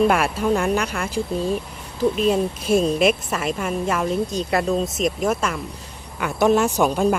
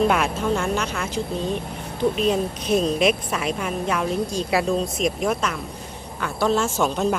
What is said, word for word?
บาทเท่านั้นนะคะชุดนี้ทุเรียนเข่งเล็กสายพันธุ์ยาวลิ้นจี่กระดุงเสียบยอดต่ำต้นละ สองพัน บาท